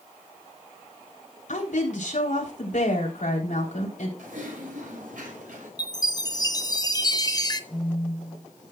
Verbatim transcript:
I bid to show off the bear, cried Malcolm, and